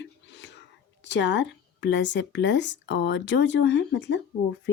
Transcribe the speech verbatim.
चार प्लस है प्लस और जो जो है मतलब वो फिर